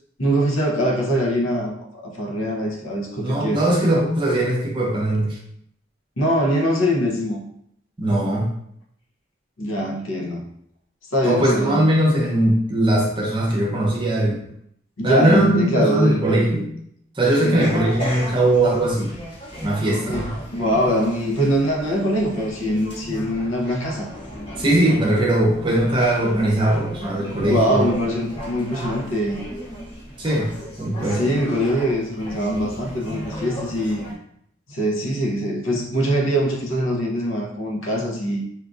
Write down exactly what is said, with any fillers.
Nunca fuiste a la, a la casa de alguien a, a farrear, a, dis- a No, discotequear. no, es que tampoco se hacían ese tipo de planes mucho. No, ni en once ni en décimo. No, Ya entiendo. Está bien, o pues está no al bien. menos en las personas que yo conocía, y- al Ya, menos y claro, personas del del colegio. colegio. O sea, yo sé que en el colegio nunca hubo algo así, una fiesta. Wow, mm, pues no, en la- no en el colegio, pero sí en, sí en alguna casa. Sí, sí, me refiero, pues nunca organizada por personas del Wow, me colegio. parece muy impresionante. Sí, sí, Sí, pues. en el colegio se organizaban bastante, bastantes fiestas y se, sí, se, se- pues mucha gente iba a muchas fiestas en los fines de semana, como en casas y